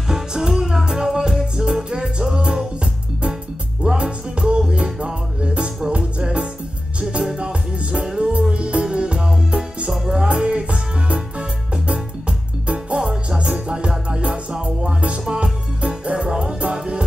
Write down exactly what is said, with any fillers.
Too long our little ghettos. Wrongs been going on, let's protest. Children of Israel who really love some rights. Or just sit I and I as a watchman around Babylon.